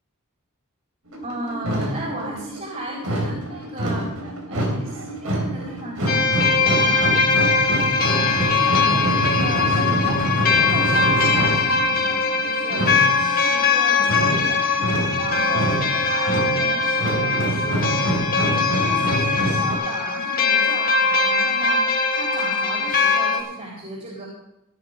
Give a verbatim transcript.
嗯，哎，我其实还跟那个，哎，西边那个地方还蛮好的，就是它在山下，然后就是是一个景点，然后就是它那边是有一些，呃，就是类似于小岛，然后有教堂，然后呢，它涨潮的时候就是感觉这个